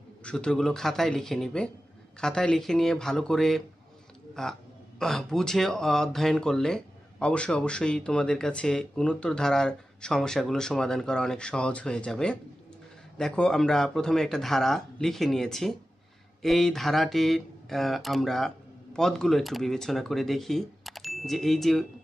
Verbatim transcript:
সূত্রগুলো খাতায় লিখে নেবে। খাতায় লিখে নিয়ে ভালো করে বুঝে অধ্যয়ন করলে অবশ্যই অবশ্যই তোমাদের কাছে গুণোত্তর ধারার সমস্যাগুলো সমাধান করা অনেক সহজ হয়ে যাবে। দেখো, আমরা প্রথমে একটা ধারা লিখে নিয়েছি। এই ধারাটি আমরা পদগুলো একটু বিবেচনা করে দেখি যে এই যে